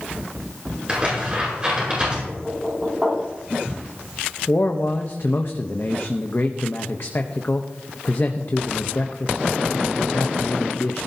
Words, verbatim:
War was, to most of the nation, the great dramatic spectacle presented to them at breakfast,